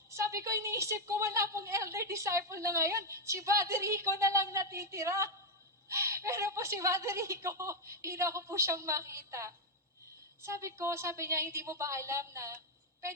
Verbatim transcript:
Sabi ko, iniisip ko, wala pong elder disciple na ngayon. Si Father Rico na lang natitira. Pero po si Father Rico, hindi na ko po siyang makita. Sabi ko, sabi niya, hindi mo ba alam na